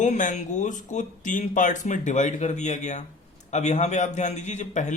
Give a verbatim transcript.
दो मैंगोज को तीन पार्ट्स में डिवाइड कर दिया गया। अब यहाँ पे आप ध्यान दीजिए, जब पहले